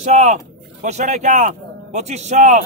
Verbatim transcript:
পঁচিশশো, क्या पच्चीस सौ